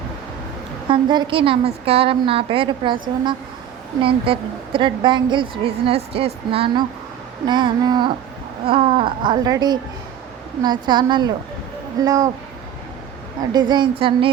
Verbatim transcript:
అందరికీ నమస్కారం. నా పేరు ప్రసూన. నేను థ్రెడ్ బ్యాంగిల్స్ బిజినెస్ చేస్తున్నాను. నేను ఆల్రెడీ నా ఛానల్లో డిజైన్స్ అన్నీ